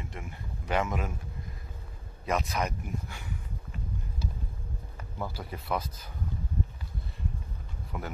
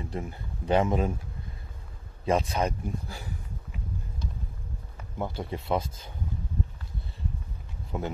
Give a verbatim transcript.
in den wärmeren Jahrzeiten. Macht euch gefasst.